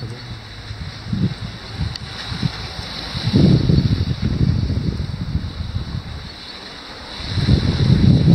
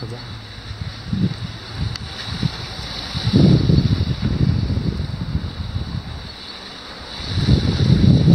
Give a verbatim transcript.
saja.